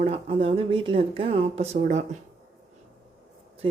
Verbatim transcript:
அதாவது வீட்டில் இருக்க ஆப்ப சோடா